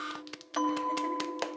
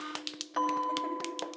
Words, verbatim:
(no speech)